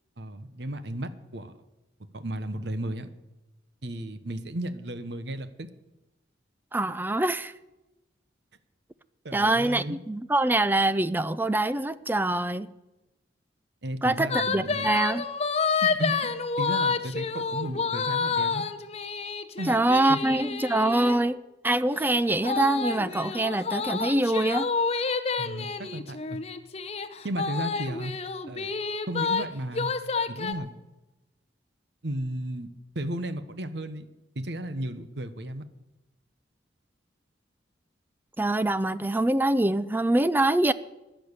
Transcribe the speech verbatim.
Ờ, nếu mà ánh mắt của của cậu mà là một lời mời á thì mình sẽ nhận lời mời ngay lập tức. Ờ, trời Trời ơi, ơi. nãy câu nào là bị đổ câu đấy luôn á trời. Ê, Quá tính thích ra tận dịch Nothing sao? more than tính ra là what tớ thấy cậu có một you nụ cười khá là đẹp á. want me to Trời ơi, trời ơi. be. Ai cũng khen vậy hết á, nhưng mà cậu khen I là tớ cảm thấy want vui á. you Ờ, within an chắc là tại ờ, eternity. nhưng mà thực ra thì I ờ, will ờ, be không những vậy but mà your mình nghĩ là psycho. ừm, trời hôm nay mà có đẹp hơn ý, thì chắc chắn là nhiều nụ cười của em á. Trời ơi, đầu mặt thì không biết nói gì, không biết nói gì.